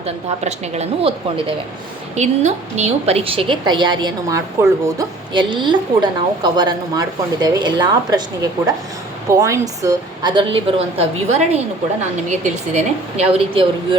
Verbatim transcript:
ದಂತಹ ಪ್ರಶ್ನೆಗಳನ್ನು ಓದ್ಕೊಂಡಿದ್ದೇವೆ. ಇನ್ನು ನೀವು ಪರೀಕ್ಷೆಗೆ ತಯಾರಿಯನ್ನು ಮಾಡಿಕೊಳ್ಬೋದು. ಎಲ್ಲ ಕೂಡ ನಾವು ಕವರನ್ನು ಮಾಡಿಕೊಂಡಿದ್ದೇವೆ. ಎಲ್ಲ ಪ್ರಶ್ನೆಗೆ ಕೂಡ ಪಾಯಿಂಟ್ಸ್, ಅದರಲ್ಲಿ ಬರುವಂಥ ವಿವರಣೆಯನ್ನು ಕೂಡ ನಾನು ನಿಮಗೆ ತಿಳಿಸಿದ್ದೇನೆ. ಯಾವ ರೀತಿ ಅವರು